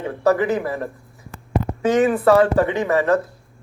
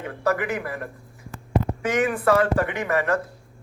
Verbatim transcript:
तगड़ी मेहनत, तीन साल तगड़ी मेहनत,